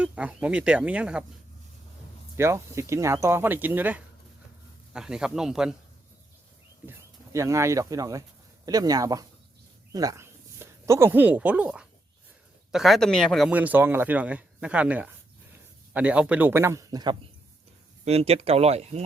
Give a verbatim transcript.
อ่ะบ่มีแต้มมียังนะครับเดี๋ยวสิกินหญ้าต่อเพราะได้กินอยู่เด้อ่ะนี่ครับนมเพิ่นอย่างง่ายดอกพี่น้องเลยเรียบหญ้าบ่นี่แหละตุ๊กกับหูพ้นลูกตะไคร้ตะเมียเพิ่นกับหมื่นสองกันละพี่น้องเลยราคาเนื้ออันนี้เอาไปลูกไปนำนะครับเป็นเจ็ดเก้าร้อย